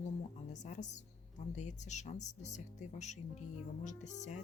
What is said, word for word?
Але зараз вам дається шанс досягти вашої мрії. Ви можете сяяти